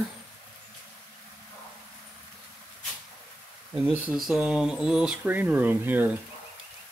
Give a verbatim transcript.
And this is um, a little screen room here.